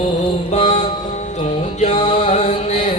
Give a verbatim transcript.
तू जाने